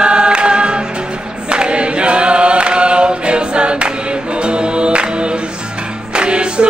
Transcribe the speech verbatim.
Venham, meus amigos, Cristo